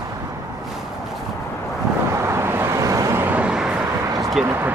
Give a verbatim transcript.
Just getting it prepared.